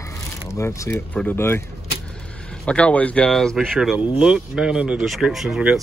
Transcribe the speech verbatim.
Well, that's it for today. Like always, guys, be sure to look down in the descriptions. We got